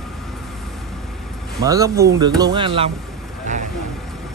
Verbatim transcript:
Mở góc vuông được luôn á anh Long.